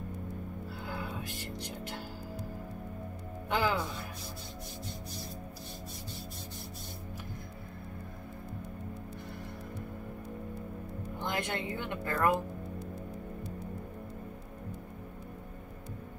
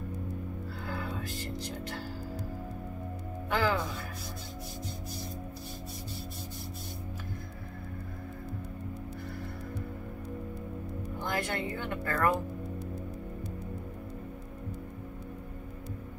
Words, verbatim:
Oh, shit, shit. Ah. Elijah, are you in a barrel?